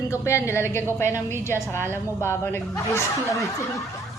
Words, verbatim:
ko pa yan, nilalagyan ko pa yan ng media, saka alam mo ba, habang nag-bis namin